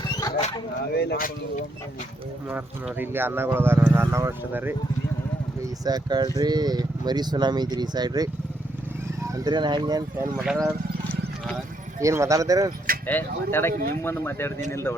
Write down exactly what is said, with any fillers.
ನೋಡ್ರಿ ಇಲ್ಲಿ ಅನ್ನಗಳು ಅದಾರ ನೋಡ್ರಿ, ಅನ್ನಗಳು ಅಷ್ಟದಾರ್ರಿ. ಈ ಸೈಡ್ ರೀ ಮರಿ ಸುನಾಮಿ ಐತ್ರಿ ಈ ಸೈಡ್ ರೀ. ಅಂದ್ರೆ ಹೆಂಗೆ ಏನು ಏನು ಮಾತಾಡ ಏನು ಮಾತಾಡ್ತೀರ? ಏ ಮಾತಾಡಕ್ಕೆ ನಿಮ್ಮೊಂದು ಮಾತಾಡ್ತೀನಿ ಇಲ್ಲ